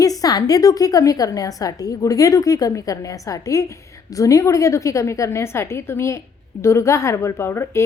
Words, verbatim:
ही सांधेदुखी कमी करण्यासाठी, गुडघेदुखी कमी करण्यासाठी, जुनी गुडघेदुखी कमी करण्यासाठी तुम्ही दुर्गा हर्बल पावडर एक